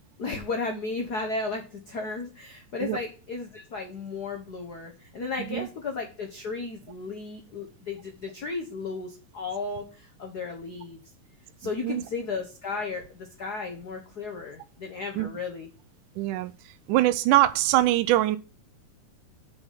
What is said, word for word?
like what I mean by that, or like the terms. But it's Yep. like it's just like more bluer. And then I guess Mhm. because like the trees leave, the, the, the trees lose all of their leaves, so you can Mhm. see the sky or the sky more clearer than ever, really. Yeah. When it's not sunny during